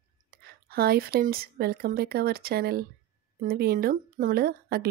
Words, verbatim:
Hi friends, welcome back our channel. ഇന്ന് വീണ്ടും നമ്മൾ